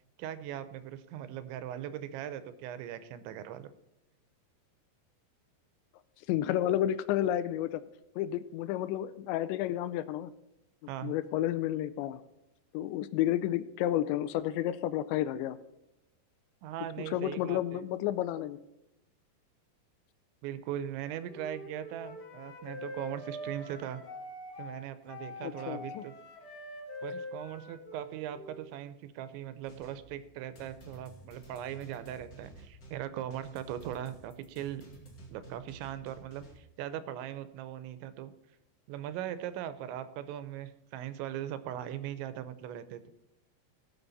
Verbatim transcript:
क्या किया आपने फिर उसका, मतलब घर वालों को दिखाया था तो क्या रिएक्शन था घर वालों का? घर वालों को दिखाने लायक नहीं होता। मुझे दिक- मुझे मतलब आई आई टी का एग्जाम दिया था ना मैं, मुझे हाँ। कॉलेज मिल नहीं पाया। तो उस डिग्री की दिक- क्या बोलते हैं, सर्टिफिकेट सब रखा ही रह गया। हाँ, कुछ नहीं उसका कुछ सही बात है। मतलब मतलब बना नहीं। बिल्कुल, मैंने भी ट्राई किया था। अ, मैं तो कॉमर्स स्ट्रीम से था, तो मैंने अपना देखा थोड़ा अच्छा अभी अच्छा। तो। पर कॉमर्स में काफी, आपका तो साइंस ही काफी मतलब थोड़ा स्ट्रिक्ट रहता है, थोड़ा मतलब पढ़ाई में ज्यादा रहता है। मेरा कॉमर्स था तो थोड़ा काफी चिल, मतलब काफी शांत, और मतलब ज्यादा पढ़ाई में उतना वो नहीं था, तो मतलब मजा रहता था। पर आपका तो, हमें साइंस वाले तो सब पढ़ाई में ही ज्यादा मतलब रहते थे।